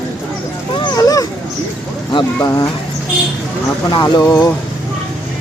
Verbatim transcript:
आब्बा आपण आलो.